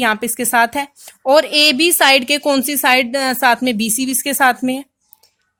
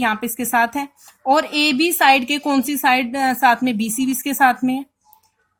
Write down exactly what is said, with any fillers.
यहाँ पे इसके साथ है, और ए बी साइड के कौन सी साइड साथ में, बी सी भी इसके साथ में है,